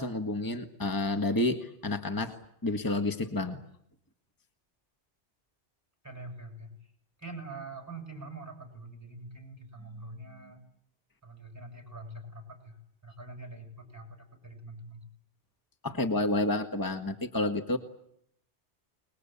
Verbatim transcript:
ngubungin uh, dari anak-anak divisi logistik Bang. Oke oke oke. Mungkin uh, aku nanti malam mau rapat dulu nih, jadi mungkin kita ngobrolnya kalau jelasnya nanti aku bisa aku rapat ya. Barangkali nanti ada input yang aku dapat dari teman-teman. Oke boleh boleh banget Bang. Nanti kalau gitu